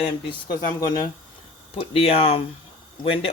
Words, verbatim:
um, this because I'm gonna put the um when the